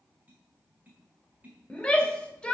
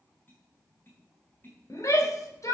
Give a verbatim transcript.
Mister